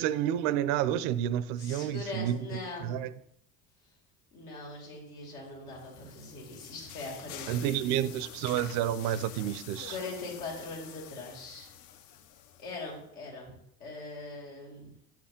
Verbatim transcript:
nenhuma nem nada. Hoje em dia não faziam isso. Segurança, não. Não, hoje em dia já não dava para fazer isso. Isto foi há quarenta Antigamente as pessoas eram mais otimistas. quarenta e quatro anos atrás. Eram, eram. Uh...